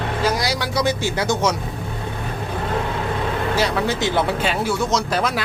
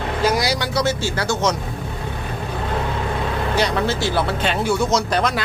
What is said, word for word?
ยังไงมันก็ไม่ติดนะทุกคนเนี่ยมันไม่ติดหรอกมันแข็งอยู่ทุกคนแต่ว่าน้ำ